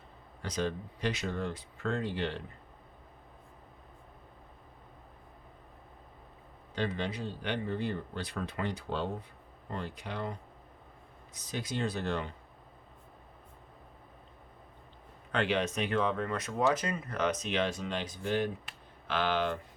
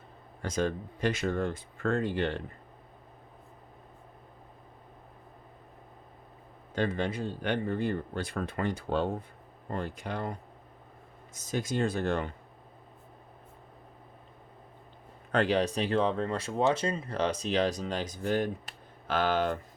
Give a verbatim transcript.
I said, picture looks pretty good. That adventure, that movie was from twenty twelve. Holy cow. Six years ago. Alright guys, thank you all very much for watching. Uh, see you guys in the next vid. Uh,